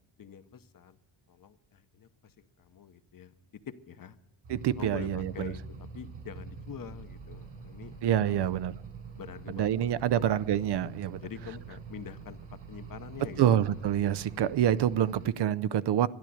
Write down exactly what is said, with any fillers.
dengan pesan, "Tolong, ah, ini aku kasih ke kamu," gitu ya, "titip ya, Titip kamu ya, boleh iya iya, pakai bener sih. gitu, tapi jangan dijual," gitu. Ini Iya iya, bener. berharga Ada buat kamu ininya, ada semua, berharganya, gitu. iya betul. Jadi kamu kayak mindahkan tempat penyimpanannya gitu. Betul betul, iya sih, Kak. Iya itu belum kepikiran juga tuh. Wah